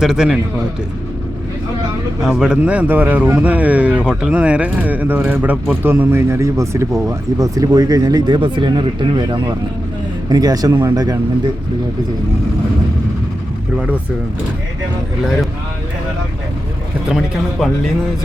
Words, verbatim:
ഇത്ര തന്നെയാണ് ഫ്ലാറ്റ്. അവിടുന്ന് എന്താ പറയുക, റൂമിൽ നിന്ന് ഹോട്ടലിൽ നിന്ന് നേരെ എന്താ പറയുക ഇവിടെ പുറത്ത് വന്നു കഴിഞ്ഞാൽ ഈ ബസ്സിൽ പോവാം. ഈ ബസ്സിൽ പോയി കഴിഞ്ഞാൽ ഇതേ ബസ്സിൽ തന്നെ റിട്ടേൺ വരാമെന്ന് പറഞ്ഞു. എനിക്ക് ക്യാഷൊന്നും വേണ്ട, ഗവൺമെൻറ് ഇതുമായിട്ട് ചെയ്യുന്നു. ഒരുപാട് ബസ്സുകളുണ്ട്. എല്ലാവരും എത്ര മണിക്കാണ് പള്ളിയിൽ നിന്ന്